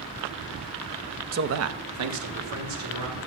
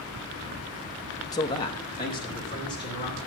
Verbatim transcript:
So that, thanks to the friends to the rock.